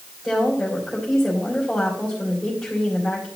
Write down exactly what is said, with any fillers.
Still, there were cookies and wonderful apples from the big tree in the backyard.